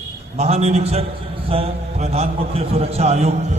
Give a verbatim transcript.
महानिरीक्षक सह प्रधान मुख्य सुरक्षा आयुक्त